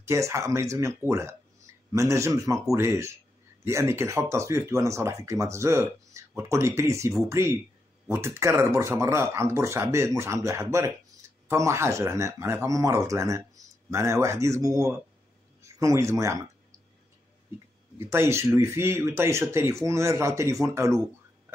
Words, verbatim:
كاس حق ما يلزمني نقولها، ما نجمش ما نقولهاش، لاني كي نحط تصويرتي وانا نصلح في الكليماتيزور وتقول لي بلي سيل بلي وتتكرر برشا مرات عند برشا عباد مش عند واحد برك، فما حاجه لهنا، معناها فما مرض لهنا، معناها واحد يلزمو شنو يلزمو يعمل؟ يطيش الويفي ويطيش التليفون ويرجع التليفون الو